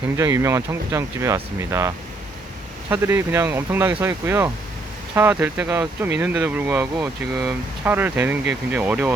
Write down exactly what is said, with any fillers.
굉장히 유명한 청국장집에 왔습니다. 차들이 그냥 엄청나게 서 있고요. 차 댈 데가 좀 있는데도 불구하고 지금 차를 대는 게 굉장히 어려워요.